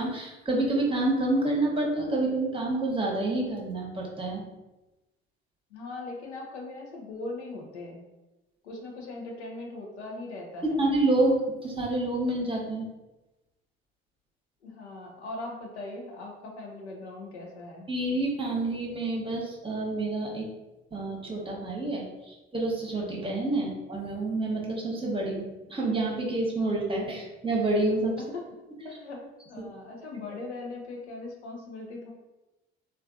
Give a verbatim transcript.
कभी-कभी काम कम करना पड़ता है, कभी-कभी काम कुछ ज़्यादा ही करना पड़ता है। हाँ, लेकिन आप कभी ना ऐसे बोर नहीं होते। कुछ ना कुछ एंटरटेनमेंट होता ही रहता इतने है। सारे लोग इतने सारे लोग मिल जाते हैं। हाँ, और आप बताइए आपका फैमिली बैकग्राउंड कैसा है? मेरी फैमिली में बस अ, मेरा एक अ, छोटा भाई है, फिर उससे छोटी बहन है, और मैं हूँ। मैं मतलब सबसे बड़ी हूँ। हम यहाँ पे केस में उल्टा है, मैं बड़ी हूँ सबसे। हाँ, अच्छा, बड़े रहने पे क्या रिस्पॉन्सिबिलिटी